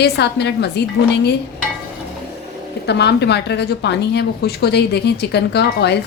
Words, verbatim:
ये सात मिनट मज़ीद भूनेंगे कि तमाम टमाटर का जो पानी है वो खुश्क हो जाए। देखें चिकन का ऑयल